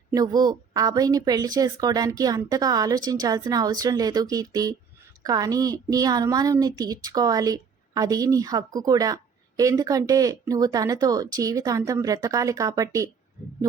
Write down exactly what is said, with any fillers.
నువ్వు అభయ్ని పెళ్లి చేసుకోవడానికి అంతగా ఆలోచించాల్సిన అవసరం లేదు కీర్తి. కానీ నీ అనుమానంని తీర్చుకోవాలి. అది నీ హక్కు కూడా. ఎందుకంటే నువ్వు తనతో జీవితాంతం బ్రతకాలి కాబట్టి.